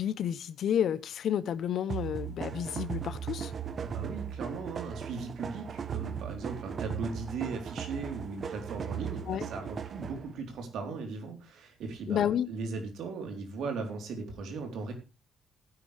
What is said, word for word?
suivi des idées, heu, qui seraient notablement, heu, bah, visibles par tous? Ah bah oui, clairement, hein, un suivi public, comme par exemple un tableau d'idées affiché ou une plateforme en ligne, bah, Ouais. ça rend tout beaucoup plus transparent et vivant. Et puis, bah, Bah oui. les habitants, ils voient l'avancée des projets en temps réel.